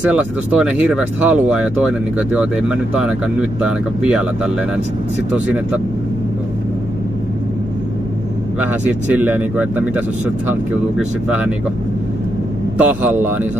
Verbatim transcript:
sellaista, jos toinen hirveästi haluaa ja toinen, niin kuin, että joo, että en mä nyt ainakaan nyt tai ainakaan vielä tälleen, niin sitten sit on siinä, että vähän sit silleen, niin kuin, että mitäs jos se hankkiutuukin sit vähän niin kuin tahallaan, niin